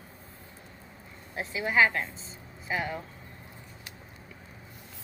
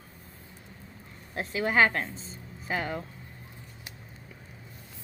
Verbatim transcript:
Let's see what happens. So